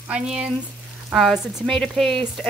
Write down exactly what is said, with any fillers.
onions, uh, some tomato paste,